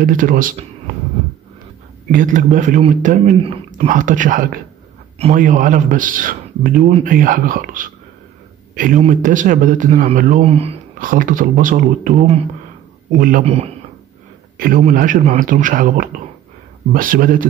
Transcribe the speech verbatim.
زادت الوزن. جيت لك بقى في اليوم الثامن ما حطيتش حاجه، ميه وعلف بس بدون اي حاجه خالص. اليوم التاسع بدات ان انا اعمل لهم خلطه البصل والثوم والليمون. اليوم العاشر ما عملتلهمش حاجه برضه، بس بدات